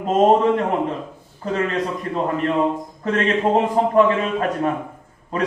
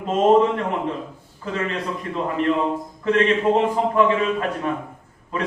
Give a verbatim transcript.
모든 영혼들 그들을 위해서 기도하며 그들에게 복음 선포하기를 다짐한 우리